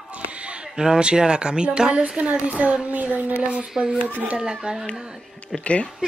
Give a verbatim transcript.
Nos vamos a ir a la camita. Lo malo es que nadie se ha dormido y no le hemos podido pintar la cara a nadie. ¿El qué?